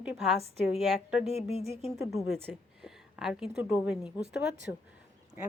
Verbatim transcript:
মোটামুটি ভাসছে, ওই একটা বিজি কিন্তু ডুবেছে, আর কিন্তু ডোবেনি, বুঝতে পারছো।